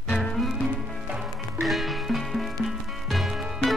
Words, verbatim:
(no speech)